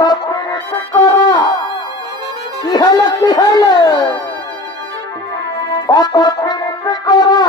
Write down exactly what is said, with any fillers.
কি হলো কি হলো